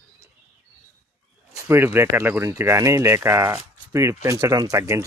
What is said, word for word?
speed బ్రేకర్ల గురించి కానీ లేక స్పీడ్ పెంచడం తగ్గించడం